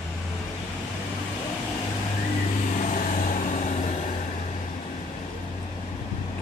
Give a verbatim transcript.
(no speech)